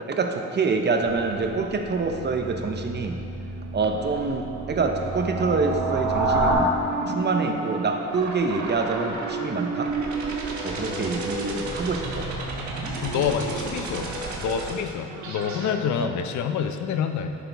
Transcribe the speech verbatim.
그러니까 좋게 얘기하자면 이제 골키터로서의 그 정신이 어 좀 그러니까 골키터로서의 정신이 충만해 있고 나쁘게 얘기하자면 욕심이 많다? 뭐 그렇게 얘기하고 싶어. 너가 만약 수비수야. 너가 수비수야. 너가 호날두랑 메시를 한 번에 상대를 한다.